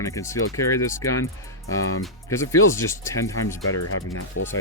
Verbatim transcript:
and concealed carry this gun, um, because it feels just ten times better having that full sight